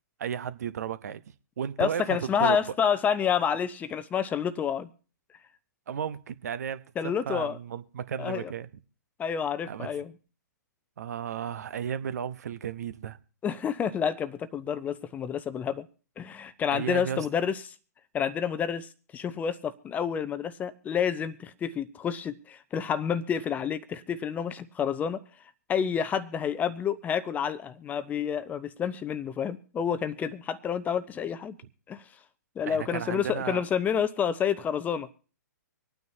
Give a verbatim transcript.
اي حد يضربك عادي وانت يا اسطى واقف كان اسمها يا هتتضرب بقى. اسطى ثانيه معلش كان اسمها شلوت وان. ممكن يعني هي بتتلف شلوت وان. عن من- مكان ايوه لمكان. ايوه آه، عارفها بس ايوه. اه ايام العنف الجميل ده. العيال كانت بتاكل ضرب يا اسطى في المدرسه بالهبل. كان عندنا يا ايام يا اسطى اسطى. مدرس. كان عندنا مدرس تشوفه يا اسطى من اول المدرسه لازم تختفي تخش في الحمام تقفل عليك تختفي لانه ماشي بخرزانه. اي حد هيقابله هياكل علقه ما بي... ما بيسلمش منه فاهم هو كان كده حتى لو انت عملتش اي حاجه. لا لا احنا وكنا كان مسمينه س... كنا عندنا مسمينه يا اسطى سيد خرزانه.